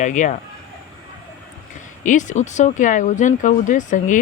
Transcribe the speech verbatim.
गया। इस उत्सव के आयोजन का उद्देश्य संगीत